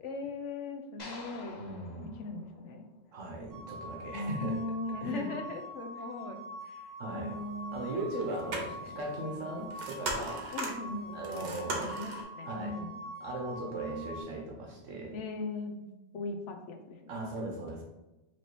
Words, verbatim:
ええ、すごい。うできるんん。ですね。はい、ちょっとだけ。ええ、すごい。はうーい。あの、ユーチューん。バーのヒカキンさんとかが、うんうんうん。あありますね。のはい、うん。あれもちょっと練習したりとかして。ええ、ボイパってやつですね。あ、そうですそうです。